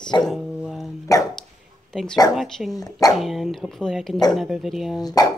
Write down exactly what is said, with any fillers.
So, um, thanks for watching, and hopefully I can do another video